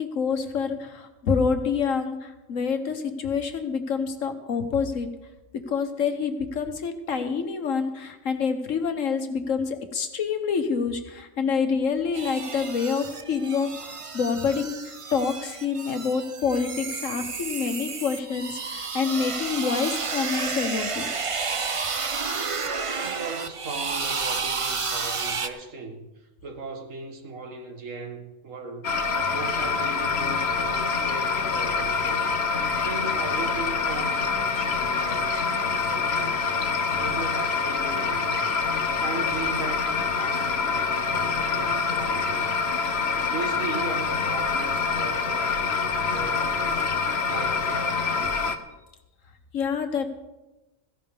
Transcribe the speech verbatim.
goes for Brodiang, where the situation becomes the opposite because there he becomes a tiny one and everyone else becomes extremely huge. And I really like the way of King of Borbading talks him about politics, asking many questions and making wise comments about it. I always found the Bobby part interesting because being small in a giant world, most activities are slow and chaotic. He does everything from planning events to meetings to the festival days, and he can handle everything automatically. Yes, even toddlers trust him more than I ever did. Yeah, that